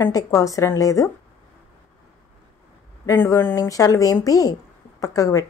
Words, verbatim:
అంటే ఎక్కువ అవసరం లేదు. రెండు మూడు నిమిషాలు వేంపి పక్కకు పెట్టి